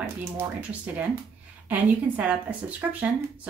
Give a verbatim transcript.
might be more interested in. And you can set up a subscription so